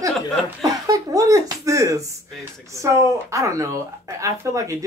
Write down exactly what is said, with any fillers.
Yeah. Like, what is this? Basically. So, I don't know. I feel like it did.